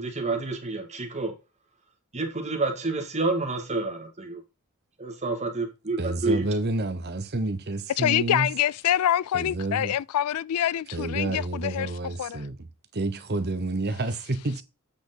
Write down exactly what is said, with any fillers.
که بعدی بهش میگم چیکو یه پودر بچه بسیار مناسبه برات بگو صافت بذار ببینم حسونی کسی چون یه گنگستر ران کنیم امکاوه رو بیاریم تو رینگ خود هرس بخوره دیک خودمونی حسونی